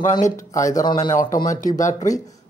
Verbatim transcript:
run it either on an automotive battery